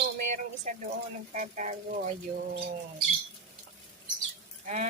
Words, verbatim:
merong isa doon nagtatago. Ayun. Ah.